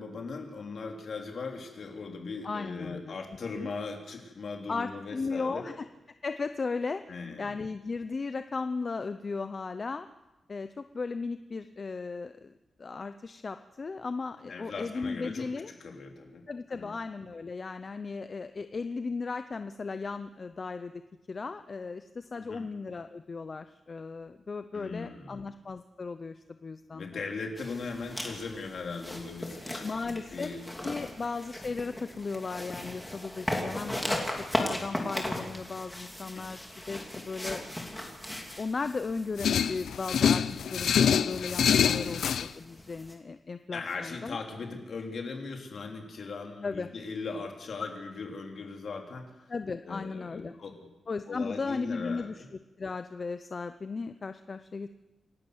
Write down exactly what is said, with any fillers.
Babanın onlar kiracı var işte orada bir Aynen e, öyle. arttırma çıkma durumu Arttırmıyor. vesaire. Evet öyle. He. Yani girdiği rakamla ödüyor hâlâ. Eee, çok böyle minik bir, eee, artış yaptı ama e o Enflasyona evin göre çok bedeli küçük kalıyor tabii. Tabii tabii Hıı. aynen öyle. Yani hani, eee, e elli bin lirayken mesela yan, ııı, dairedeki kira, eee, işte sadece Hı on hı. bin lira ödüyorlar. Eee, bö böyle Hımm. anlaşmazlıklar oluyor işte bu yüzden Ve de. devlet de bunu hemen çözemiyor herhâlde onu Maalesef bir ki bazı şeylere takılıyorlar yani yasada da işte hem faydalanıyor bazı insanlar bir de işte böyle onlar da öngöremedi bazı artışların böyle yansımaları olabileceğini e Ya her şeyi enflasyonda. takip edip öngöremiyorsun. Hani kiranın Tabii. yüzde elli artacağı gibi bir öngörü zaten, Tabii, aynen eee, öyle. ko O yüzden bu kolay da değil hani birbirine herhâlde. düşürüyor kiracı ve ev sahibini karşı karşıya get